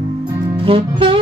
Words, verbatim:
(no speech)